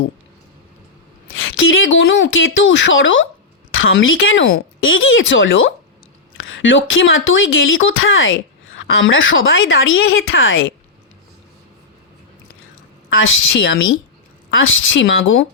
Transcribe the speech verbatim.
কিরে গনু, কেতু, সরো, থামলি কেন? এগিয়ে চলো। লক্ষ্মী মা তুই গেলি কোথায়? আমরা সবাই দাঁড়িয়ে হেথায়। আসছি আমি, আসছি মাগো।